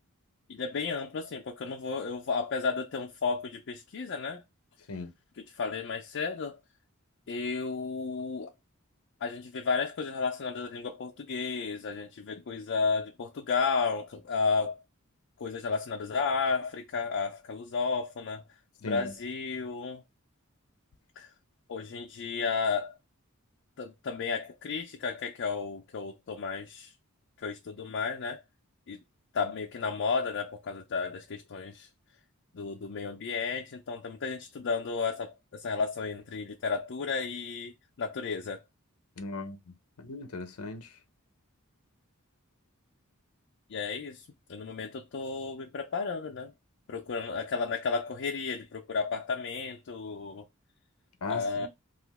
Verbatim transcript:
Ele é bem amplo, assim, porque eu não vou, eu, vou- apesar de eu ter um foco de pesquisa, né, Sim. que eu te falei mais cedo, eu, a gente vê várias coisas relacionadas à língua portuguesa, a gente vê coisa de Portugal, ah, coisas relacionadas à África, à África lusófona, Sim. Brasil. Hoje em dia t- também a ecocrítica, que é, que é o que eu tô mais, que eu estudo mais, né, e tá meio que na moda, né, por causa da- das questões do, do meio ambiente, então tem muita gente estudando essa, essa relação entre literatura e natureza. Ah, é interessante. E é isso. Eu, no momento eu tô me preparando, né? Procurando aquela naquela correria de procurar apartamento, Ah, sim.